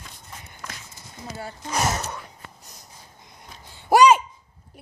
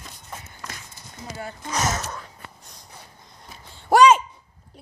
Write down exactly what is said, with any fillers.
Oh my god. Oh my god.